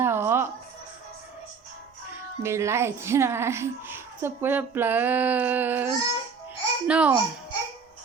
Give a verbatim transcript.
Đó. Người lại thế này. Sắp quay up là. No.